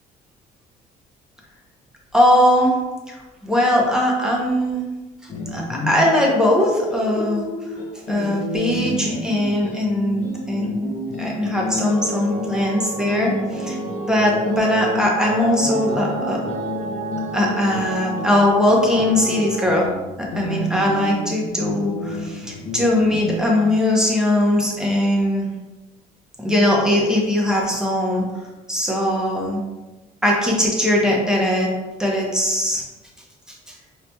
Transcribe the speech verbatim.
Um, well, uh, um, I I like both uh, uh, beach and and and and have some some plants there. But but I, I, I'm also uh, uh, uh, a walking cities girl. I I mean, I like to to to meet uh, museums, and you know, if, if you have some some architecture that that uh, that it's